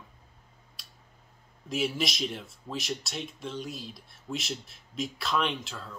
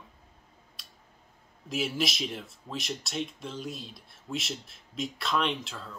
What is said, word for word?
the initiative. We should take the lead. We should be kind to her.